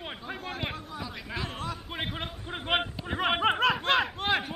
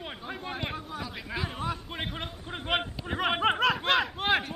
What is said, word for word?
Play one, play one. Go on, go on, go on. Go on, go on, go on.